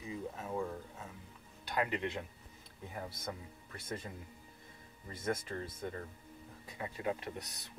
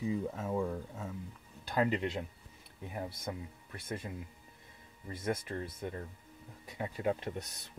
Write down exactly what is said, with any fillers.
do our um, time division. We have some precision resistors that are connected up to the switch.